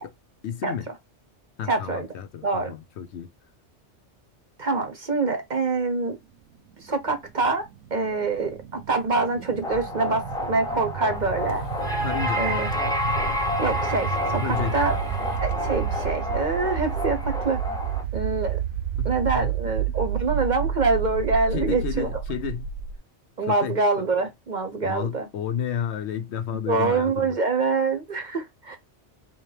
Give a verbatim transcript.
İsim mi? Tiyatro. Heh, tamam, Tiyatroydu. tiyatro. Doğru. Tamam, çok iyi. Tamam. Şimdi e, sokakta e, hatta bazen çocuklar üstüne basmaya korkar böyle. Karınca. E, yok şey, sokakta e, şey bir şey. E, hepsi yasaklı. E, neden? E, o bana neden bu kadar zor geldi? Kedi, Geçiyor. kedi, kedi. Mazgaldı. Mazgaldı. O ne ya öyle ilk defa duydum. Olmuş, evet.